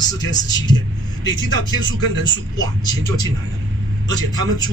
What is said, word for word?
四天十七天，你听到天数跟人数，哇，钱就进来了，而且他们出。